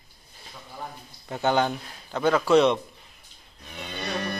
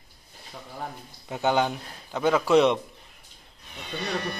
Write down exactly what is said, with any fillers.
Bakalan. Bakalan. Tapi rego ya.